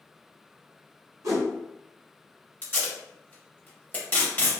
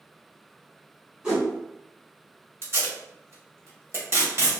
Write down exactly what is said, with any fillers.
(no speech)